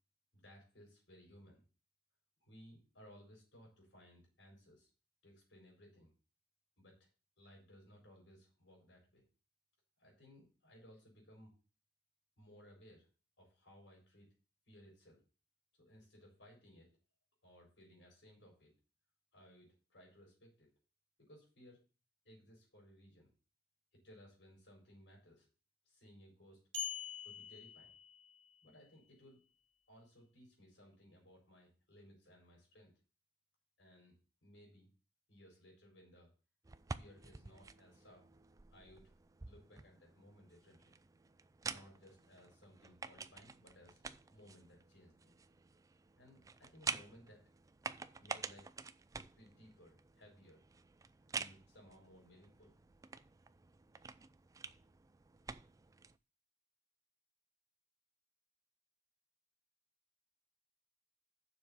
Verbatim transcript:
That feels very human. We are always taught to find answers, to explain everything, but life does not always work that way. I think I'd also become more aware of how I treat fear itself. So instead of fighting it or feeling ashamed of it, I would try to respect it because fear exists for a reason. It tells us when something matters. Seeing a ghost would be terrifying, but I think it would also teach me something about my limits and my strength. And maybe years later, when the fear is not as sharp, I would look back at that moment differently, not just as something horrifying, but as moment that changed me. And I think a moment that made life feel deeper, heavier, and somehow more meaningful.